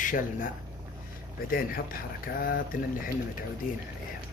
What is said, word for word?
شلنا، بعدين نحط حركاتنا اللي احنا متعودين عليها.